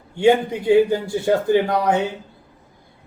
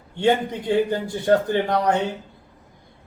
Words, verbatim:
N P के हे त्यांचे शास्त्रीय नाव आहे.